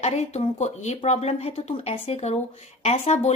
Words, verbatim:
अरे तुमको ये प्रॉब्लम है तो तुम ऐसे करो, ऐसा बोल